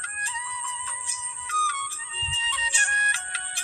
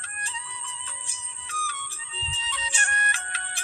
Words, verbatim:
(no speech)